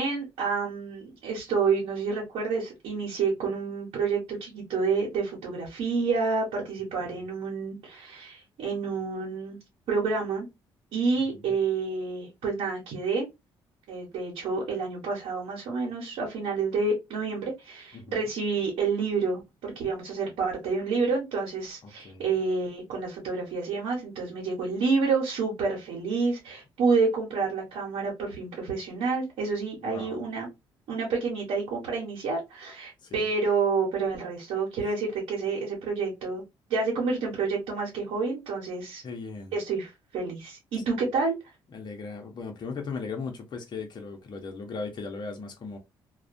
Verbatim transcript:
Am, estoy, no sé si recuerdes, inicié con un proyecto chiquito de, de fotografía, participar en un, en un programa y eh, pues nada, quedé. Eh, de hecho, el año pasado, más o menos, a finales de noviembre, Ujú. recibí el libro porque íbamos a ser parte de un libro, entonces, Ok. eh, con las fotografías y demás, entonces me llegó el libro, súper feliz, pude comprar la cámara por fin profesional, eso sí, hay Wow. una, una pequeñita ahí como para iniciar, Sí. pero, pero el resto quiero decirte que ese, ese proyecto ya se convirtió en proyecto más que hobby, entonces Qué bien. estoy feliz. ¿Y tú qué tal? Me alegra. Bueno, primero que todo me alegra mucho pues que, que lo, que lo hayas logrado y que ya lo veas más como